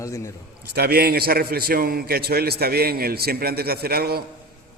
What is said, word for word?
más dinero. Está bien, esa reflexión que ha hecho él está bien, el siempre antes de hacer algo